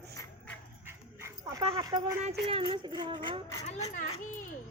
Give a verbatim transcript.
ବାପା ହାତ କଣ ଅଛି ଜାଣିନ ଶୀଘ୍ର ହବ। ଆଲୋ ନାହିଁ।